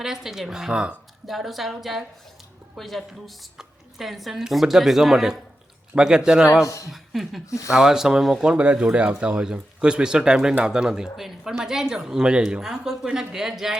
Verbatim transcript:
Fresh થઈ જાય. હા, દાડો સારો જાય, કોઈ જાતનું ટેન્શન બધા ભેગા મળે. બાકી અત્યારે આવા આવા સમયમાં કોણ બધા જોડે આવતા હોય છે, કોઈ સ્પેશિયલ ટાઈમ લઈને આવતા નથી, પણ મજા આવી જાય. મજા આવી જાય. કોઈ કોઈના ઘેર જાય